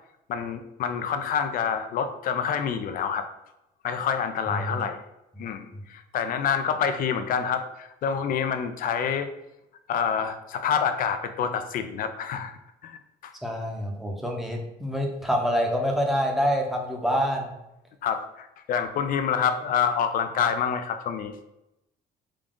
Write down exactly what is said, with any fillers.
มันมันค่อนข้างจะรถจะไม่ค่อยมีอยู่แล้วครับไม่ค่อยอันตรายเท่าไหร่อืมแต่นานๆก็ไปทีเหมือนกันครับเรื่องพวกนี้มันใช้สภาพอากาศเป็นตัวตัดสินครับใช่ครับผมช่วงนี้ไม่ทำอะไรก็ไม่ค่อยได้ได้ทำอยู่บ้านครับอย่างคุณทีมนะครับออกกำลังกายบ้างไหมครับช่วงนี้